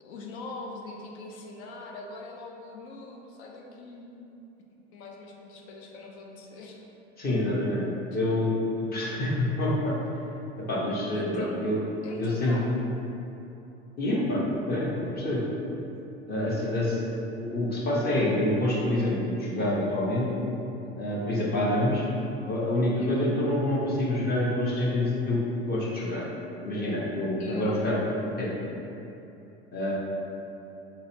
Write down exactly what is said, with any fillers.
os novos e tipo ensinar, agora é logo, não, sai daqui. Mais umas quantas coisas que eu não vou dizer. Sim, exatamente. Eu, eu percebo uma parte. Epá, mas eh, pronto, Então, eu, é eu muito sempre. caro. E é, pá, é, eu percebo. Ah, assim, assim, o, o que se passa é, eu gosto, por exemplo, de jogar virtualmente, ah, por exemplo, há anos, a, a única coisa é que eu não, não consigo jogar aqueles Champions que eu gosto de jogar. Imagina, eu adoro Yeah. jogar Tekken. Ah,